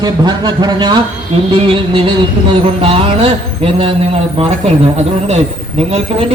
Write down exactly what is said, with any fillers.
ഭരണഘടന ഇന്ത്യയിൽ നിലനിൽക്കുന്നത് കൊണ്ടാണ് എന്ന് നിങ്ങൾ മറക്കരുത്. അതുകൊണ്ട് നിങ്ങൾക്ക് വേണ്ടി